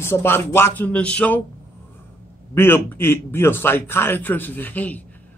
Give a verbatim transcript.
Somebody watching this show, be a be a psychiatrist and say, hey,